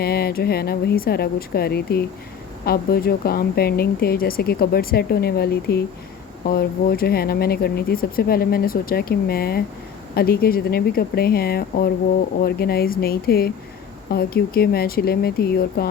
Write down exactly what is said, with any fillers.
मैं जो है ना वही सारा कुछ कर रही थी। अब जो काम पेंडिंग थे, जैसे कि कबर्ड सेट होने वाली थी और वो जो है ना मैंने करनी थी। सबसे पहले मैंने सोचा कि मैं अली के जितने भी कपड़े हैं और वो ऑर्गेनाइज नहीं थे क्योंकि मैं चिले में थी और काम